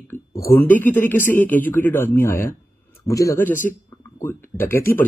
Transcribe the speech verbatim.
गुंडे की तरीके से एक एजुकेटेड आदमी आया, मुझे लगा जैसे कोई डकैती